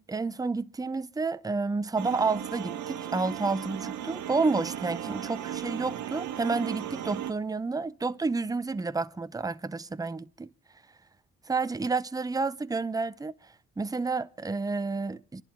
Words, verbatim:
En son gittiğimizde e, sabah altıda gittik. altı altı buçuktu. Bomboştu yani çok şey yoktu. Hemen de gittik doktorun yanına. Doktor yüzümüze bile bakmadı. Arkadaşla ben gittik. Sadece ilaçları yazdı gönderdi. Mesela e,